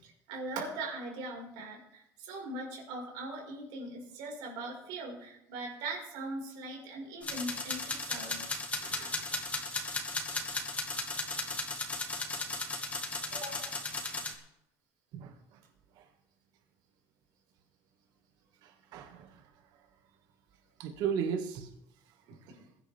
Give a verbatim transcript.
I love the idea of that. So much of our eating is just about fuel, but that sounds like an event in itself. It truly is.